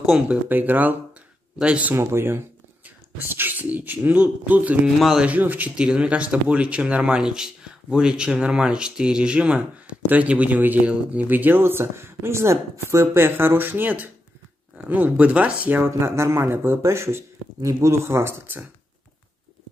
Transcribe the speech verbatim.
комп поиграл. Дальше сумму пойдем. Ну, тут мало режимов четыре, но мне кажется, более чем нормальный, более чем нормально четыре режима. Давайте не будем выделываться, не выделываться. Ну, не знаю, ФП хорош нет. Ну, в би два я вот на, нормально ПВП-шусь, не буду хвастаться.